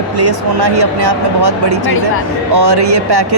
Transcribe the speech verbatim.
place होना ही अपने आप में बहुत बड़ी चीज़ है और ये पैकेज